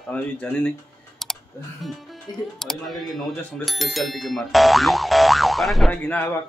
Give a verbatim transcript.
तमे भी जानि नै ओइ मार्केट के नौजा संडे स्पेशल टिके मार्केट काना काना गिना आबा